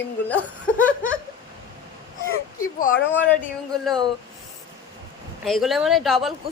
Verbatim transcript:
ডিমগুলো কি বড় বড় ডিমগুলো, এইগুলো মানে ডবল